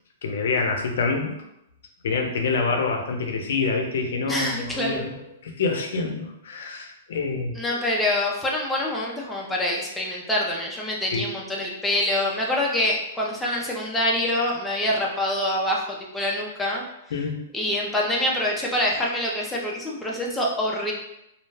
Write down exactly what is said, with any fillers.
que me vean así tan... Tenía, tenía la barba bastante crecida, ¿viste? Y dije, no, claro. ¿Qué estoy haciendo? Eh... No, pero fueron buenos momentos como para experimentar también. Yo me teñía un montón el pelo. Me acuerdo que cuando estaba en el secundario me había rapado abajo, tipo la nuca. Mm. Y en pandemia aproveché para dejármelo crecer porque es un proceso horrible.